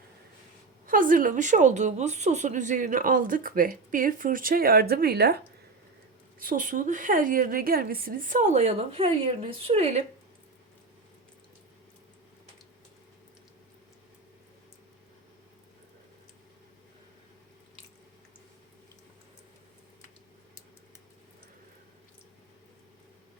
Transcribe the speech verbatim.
Hazırlamış olduğumuz sosun üzerine aldık ve bir fırça yardımıyla sosun her yerine gelmesini sağlayalım. Her yerine sürelim.